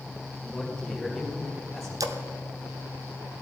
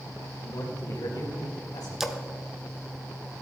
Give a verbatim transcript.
buat video ini.